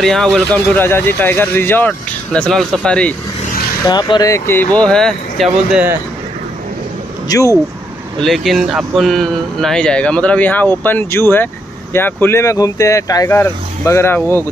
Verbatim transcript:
यहाँ welcome to Raja ji tiger resort national safari. यहाँ पर एक वो है क्या बोलते हैं जू, लेकिन अपन नहीं जाएगा। मतलब यहाँ ओपन जू है, यहाँ खुले में घूमते हैं टाइगर वगैरह वो